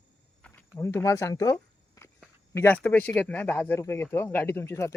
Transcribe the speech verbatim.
म्हणून तुम्हाला सांगतो मी जास्त पैसे घेत नाही, दहा हजार रुपये घेतो. गाडी तुमची स्वतः